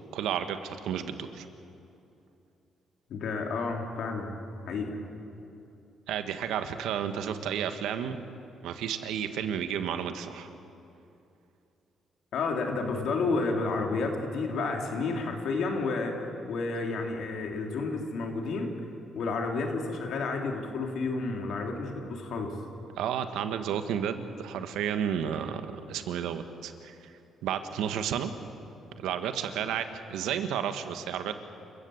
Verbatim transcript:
كل العربيات بتاعتكم مش بتدور. ده اه فعلا حقيقة. آه دي حاجة على فكرة، لو انت شفت اي افلام مفيش اي فيلم بيجيب المعلومة دي صح. اه ده ده بيفضلوا بالعربيات كتير بقى سنين حرفيا و... ويعني آه، الزومبيز موجودين والعربيات لسه شغالة عادي وبيدخلوا فيهم والعربيات مش بتبوظ خالص. اه انت عندك ذا ووكينج ديد حرفيا، آه اسمه ايه دوت، بعد اتناشر سنة العربيات شغالة عادي. ازاي متعرفش، بس هي عربيات